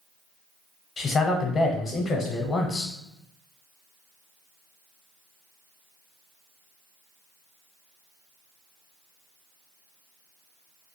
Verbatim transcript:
She sat up in bed and was interested at once.